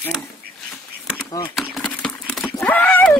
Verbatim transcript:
Oh.